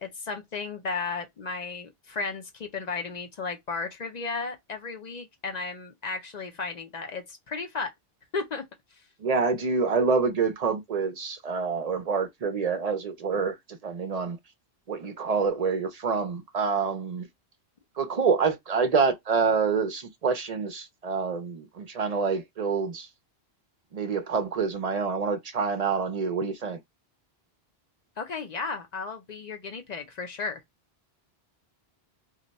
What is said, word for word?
It's something that my friends keep inviting me to like bar trivia every week, and I'm actually finding that it's pretty fun. Yeah, I do. I love a good pub quiz, uh, or bar trivia, as it were, depending on what you call it, where you're from. Um, but cool. I've I got uh some questions. Um, I'm trying to like build maybe a pub quiz of my own. I want to try them out on you. What do you think? Okay, yeah, I'll be your guinea pig for sure.